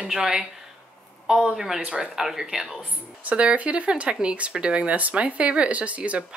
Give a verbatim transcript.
enjoy all of your money's worth out of your candles. So there are a few different techniques for doing this. My favorite is just to use a